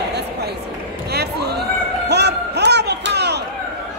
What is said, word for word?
That's crazy. Absolutely horrible, horrible call.